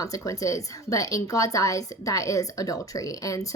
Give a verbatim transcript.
consequences, but in God's eyes, that is adultery. And so